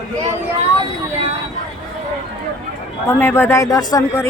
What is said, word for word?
તમે બધાય દર્શન કરી